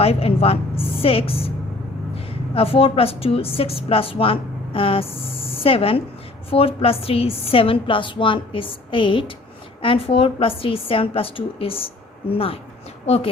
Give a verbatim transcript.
five and one, six. Uh, four plus two, six plus one, uh, seven. four plus three, seven plus one is eight. And four plus three, seven plus two is nine. Okay.